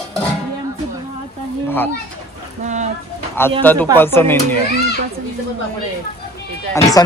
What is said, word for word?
हे आमचं भात आहे. भात आता दुपारचं मेन्यू आहे. आणि